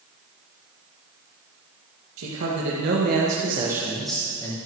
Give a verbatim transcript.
She coveted no man's possessions, and